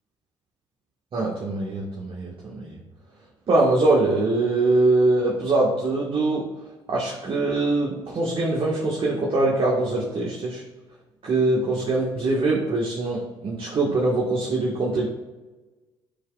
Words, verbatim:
Ah, também eu, também eu, também eu. Pá, mas olha, eh, apesar de tudo, acho que conseguimos, vamos conseguir encontrar aqui alguns artistas que conseguimos ir ver, por isso não, desculpa, não vou conseguir ir contigo.